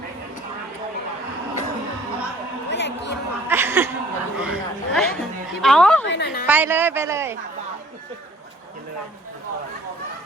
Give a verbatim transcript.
อยากกินเอาไปเลยไปเลย